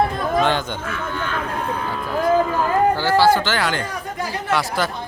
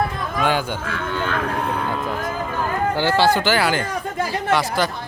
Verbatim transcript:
নয় হাজার। আচ্ছা আচ্ছা, তাহলে পাঁচশোটাই আনে, পাঁচটা